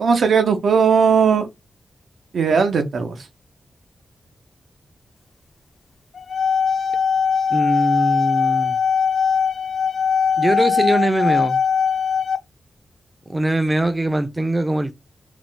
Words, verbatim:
¿Cómo sería tu juego ideal de Star Wars? Mm, yo creo que sería un M M O. Un M M O que mantenga como el